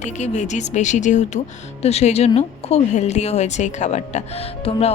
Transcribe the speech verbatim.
থেকে ভেজিস বেশি যেহেতু, তো সেই জন্য খুব হেলদিও হয়েছে এই খাবারটা। তোমরা